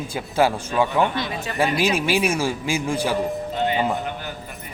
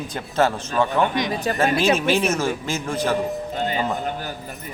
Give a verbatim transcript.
చెప్తాను శ్లోకం దాని మీనింగ్ మీనింగ్ నువ్వు మీరు నువ్వు చదువు అమ్మ.